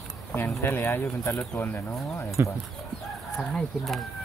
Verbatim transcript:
แมนแค่เลยอายุเป็นตาลุดตัวเลยเนาะไอ้ก่อนทำให้กินได้